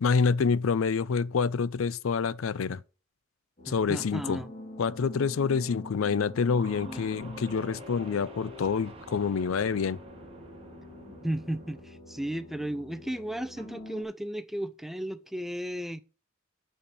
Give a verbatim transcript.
Imagínate, mi promedio fue cuatro tres toda la carrera, sobre cinco, cuatro tres sobre cinco. Imagínate lo bien que, que yo respondía por todo y cómo me iba de bien. Sí, pero igu- es que igual siento que uno tiene que buscar en lo que